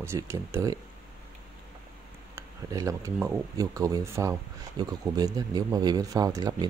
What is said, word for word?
dự kiến tới. Đây là một cái mẫu yêu cầu biến phao, yêu cầu của bến nhé. Nếu mà về bên phao thì lắp biến